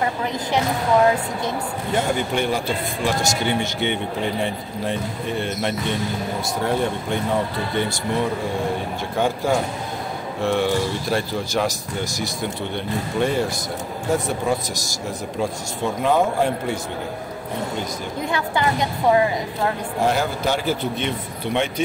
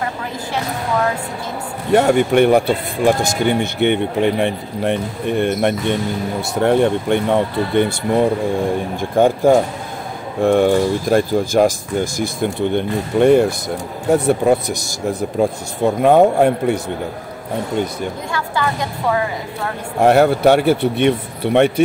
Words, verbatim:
Preparation for SEA Games? Yeah, we play a lot of lot of scrimmage game. We play nine nine uh, nine games in Australia. We play now two games more uh, in Jakarta. Uh, we try to adjust the system to the new players. Uh, that's the process. That's the process. For now, I'm pleased with that. I'm pleased. Yeah. Do you have target for for this? I have a target to give to my team.